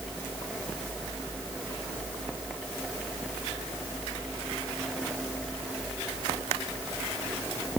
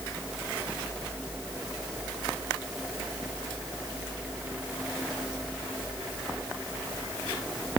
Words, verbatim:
(no speech)